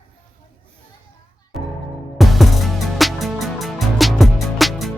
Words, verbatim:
(no speech)